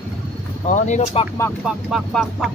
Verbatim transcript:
Oh, nilo pak pak pak pak pak pak.